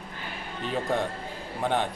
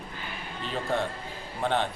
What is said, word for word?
ఈ యొక్క మన